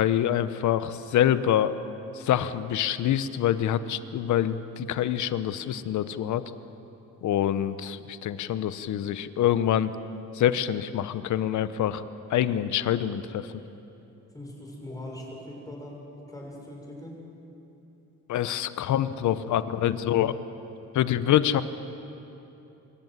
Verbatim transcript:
K I einfach selber Sachen beschließt, weil die hat, weil die K I schon das Wissen dazu hat. Und ich denke schon, dass sie sich irgendwann selbstständig machen können und einfach eigene Entscheidungen treffen. Findest du es moralisch vertretbar, dann K Is zu entwickeln? Es kommt drauf an. Also für die Wirtschaft